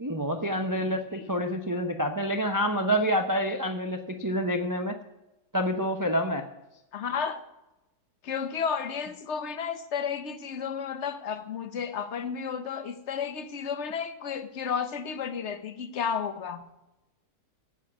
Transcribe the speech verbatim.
बहुत ही अनरियलिस्टिक थोड़ी सी चीजें दिखाते हैं, लेकिन हाँ मजा भी आता है अनरियलिस्टिक चीजें देखने में, तभी तो वो फिल्म है। हाँ क्योंकि ऑडियंस को भी ना इस तरह की चीजों में, मतलब अब मुझे अपन भी हो तो इस तरह की चीजों में ना एक क्यूरोसिटी बनी रहती कि क्या होगा।